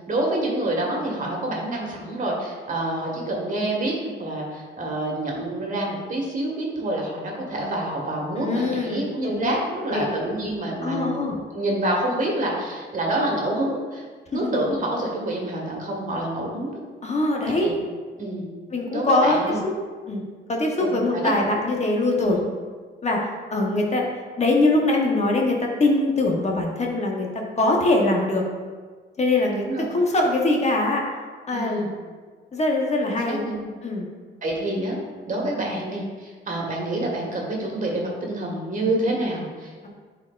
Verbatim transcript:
Đối với những người đó thì họ đã có bản năng sẵn rồi, ờ, họ chỉ cần nghe biết hoặc là, ờ, nhận ra một tí xíu biết thôi là họ đã có thể vào vào múa và nhảy À, cũng như Rap rất là hiểu. tự nhiên mà Ờ, mà ờ. nhìn vào không biết là là đó là ngẫu hứng, cứ tưởng họ có sự chuẩn bị nhưng mà hoàn toàn không, họ là ngẫu hứng đó. Ờ, Thì đấy, thì ừm, mình cũng đối với có bạn tiếp xúc ừm, có tiếp xúc với ừm, một bạn nói vài đi. bạn như thế luôn rồi. Và, ờ, người ta đấy, như lúc nãy mình nói đấy, người ta tin tưởng vào bản thân là người ta có thể làm được, cho nên là người Đúng ta rồi. không sợ cái gì cả. À, Ừm. rất là rất là Chính hay. xác luôn. Ừm. Vậy thì á, đối với bạn đi, ờ, bạn nghĩ là bạn cần phải chuẩn bị về mặt tinh thần như thế nào?